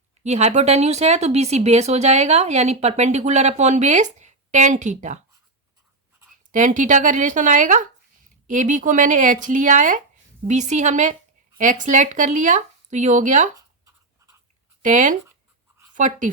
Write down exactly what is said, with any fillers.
ये हाइपोटेन्यूज है तो बी सी बेस हो जाएगा, यानी perpendicular upon base tan theta, tan theta का रिलेशन आएगा। ए बी को मैंने एच लिया है, बी सी हमने एक्स लेट कर लिया, तो ये हो गया टेन फोर्टी